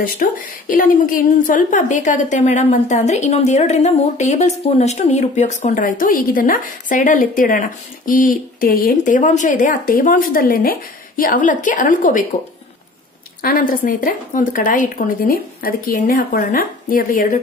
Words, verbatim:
ಅಷ್ಟು ಇಲ್ಲ ನಿಮಗೆ ಇನ್ನೊಂದು ಸ್ವಲ್ಪ ಬೇಕಾಗುತ್ತೆ ಮೇಡಮ್ ಅಂತ ಅಂದ್ರೆ ಇನ್ನೊಂದ್ ಎರಡರಿಂದ ಮೂರು ಟೇಬಲ್ ಸ್ಪೂನ್ ಅಷ್ಟು ನೀರು ಉಪಯೋಗಿಸ್ಕೊಂಡ್ರಾಯ್ತು. ಈಗ ಇದನ್ನ ಸೈಡ್ ಅಲ್ಲಿ ಎತ್ತಿಡೋಣ. ಈ ಏನ್ ತೇವಾಂಶ ಇದೆ ಆ ತೇವಾಂಶದಲ್ಲೇನೆ ಈ ಅವಲಕ್ಕಿ ಅರಳ್ಕೋಬೇಕು. ಆನಂತರ ಸ್ನೇಹಿತರೆ ಒಂದು ಕಡಾಯಿ ಇಟ್ಕೊಂಡಿದೀನಿ, ಅದಕ್ಕೆ ಎಣ್ಣೆ ಹಾಕೊಳ್ಳೋಣ. ಎರಡು